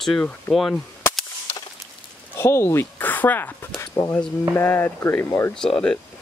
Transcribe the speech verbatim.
two, one. Holy crap! Ball has mad gray marks on it.